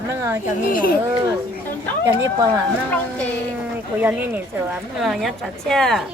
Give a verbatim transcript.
Nó cho nên nữa, cho nên qua mà nó, cô cho nên thì giờ mà nó nhát chặt cha.